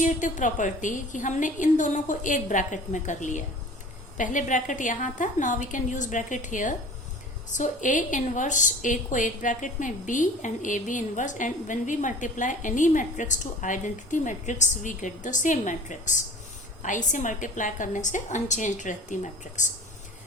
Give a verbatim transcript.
Associative property कि हमने इन दोनों को एक ब्रैकेट में कर लिया है। पहले ब्रैकेट यहाँ था, now we can use bracket here. So A inverse ए को एक ब्रैकेट में, B and A B inverse, and when we multiply any matrix to identity matrix we get the same matrix. आई से मल्टीप्लाई करने से unchanged रहती matrix.